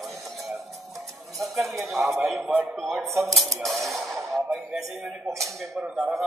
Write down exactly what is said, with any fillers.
सब कर लिया। हाँ भाई, वर्ड टू वर्ड सब लिख लिया भाई। हाँ भाई, वैसे ही मैंने क्वेश्चन पेपर उतारा था।